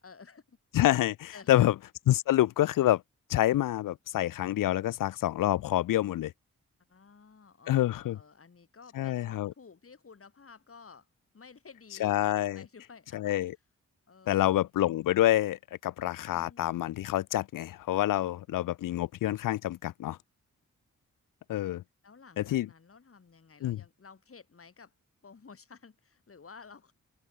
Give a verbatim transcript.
เออ ใช่ เออ แต่แบบ ส สรุปก็คือแบบใช้มาแบบใส่ครั้งเดียว แล้วก็ซัก สอง รอบ คอเบี้ยวหมดเลย อา เออ เออ ๆ ๆ อันนี้ก็ใช่เป็นขครับ องถูกที่คุณภาพก็ไม่ได้ดีใช่ ไปด้วย ใช่ เออ แต่เราแบบหลงไปด้วยกับราคาอืตามมันที่เขาม จัดไง เพราะว่าเรา เราแบบมีงบที่ค่อนข้างจำกัดเนาะ เออ แล้วหลัแงจล้วทาี่ กนั้นเราทำยังไง? อืม เรายัง เราเข็ดไหมกับ โพรโมชัน หรือว่าเรา